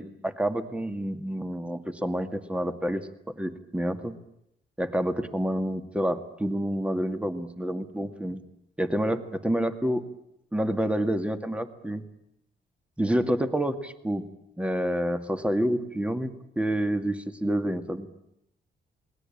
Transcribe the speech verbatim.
acaba que um- uma pessoa mal intencionada pega esse equipamento e acaba transformando, sei lá, tudo numa grande bagunça. Mas é muito bom o filme. E é até melhor, é até melhor que o. Na verdade, o desenho é até melhor que o filme. E o diretor até falou que, tipo, é, só saiu o filme porque existe esse desenho, sabe?